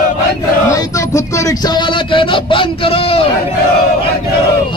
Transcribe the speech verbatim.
नहीं तो खुद को रिक्शा वाला कहना बंद करो।